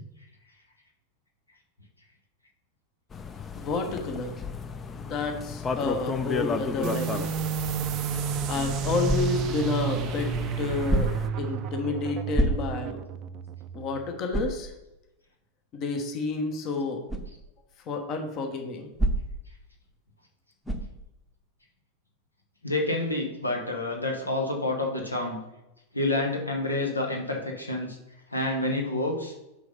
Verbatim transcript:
Watercolor. That's a whole other level. I've always been a bit uh, intimidated by watercolors. They seem so for unforgiving. They can be, but uh, that's also part of the charm. You learn to embrace the imperfections, and when it works,